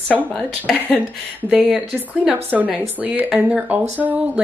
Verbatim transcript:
so much, and they just clean up so nicely, and they're also like